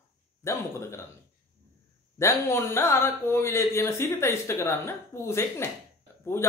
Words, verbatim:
දැන් මොකද කරන්නේ? දැන් ඔන්න අර කෝවිලේ තියෙන සිරිත ඉෂ්ට කරන්න පූසෙක් නැහැ.